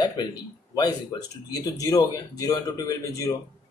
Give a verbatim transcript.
that will be y is equals to, ये तो zero हो गया, zero into two will be zero,